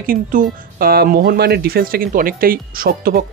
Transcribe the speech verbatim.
কিন্তু মোহনবাগানের ডিফেন্সটা কিন্তু অনেকটাই শক্তপোক্ত